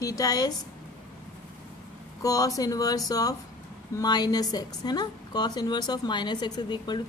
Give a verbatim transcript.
theta is cos inverse of minus x, है ना, cos inverse of minus x is equal to